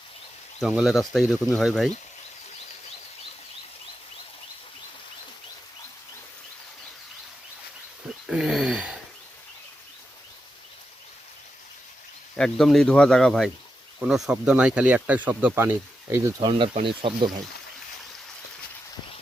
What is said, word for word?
জঙ্গলের রাস্তা এরকমই হয় ভাই। একদম নিধোয়া জায়গা ভাই, কোনো শব্দ নাই, খালি একটাই শব্দ পানির। এই যে ঝর্ণার পানির শব্দ ভাই।